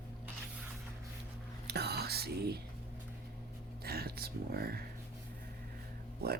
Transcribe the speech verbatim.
Oh, see, that's more what